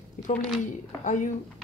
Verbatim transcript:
You probably, are you